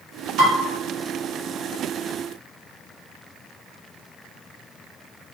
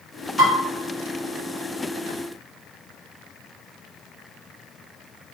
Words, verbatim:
(no speech)